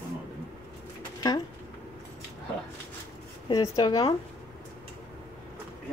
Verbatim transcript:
Huh? Huh. Is it still going?